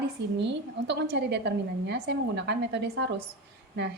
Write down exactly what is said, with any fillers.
Di sini, untuk mencari determinannya, saya menggunakan metode Sarus. Nah,